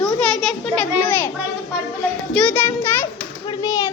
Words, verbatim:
Blue select చేసుకుంటే బ్లూవే చూద్దాం guys. ఇప్పుడు మీ